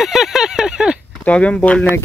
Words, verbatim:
तो अभी हम बोल रहे हैं